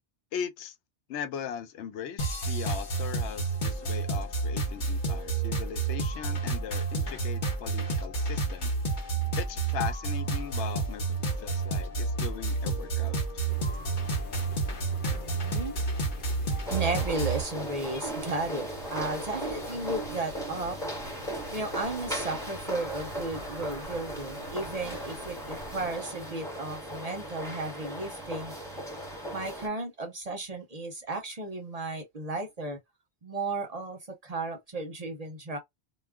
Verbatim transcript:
Its Netherlands embrace, the author has this way of creating entire civilization and their intricate political system. It's fascinating, but my brain feels like it's doing a workout. Nebulous embrace, got it. I'll definitely look that up. You know, I'm a sucker for a good world building, even if it requires a bit of mental heavy lifting. My current obsession is actually my lighter, more of a character driven track.